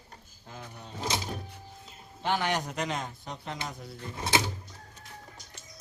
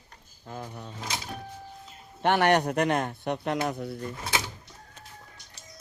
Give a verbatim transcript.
হ্যাঁ হ্যাঁ টানাই আছে তাই না, সব টানা আছে যদি